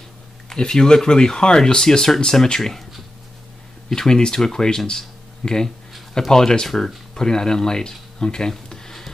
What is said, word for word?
if you look really hard, you'll see a certain symmetry between these two equations. Okay, I apologize for putting that in late. Okay,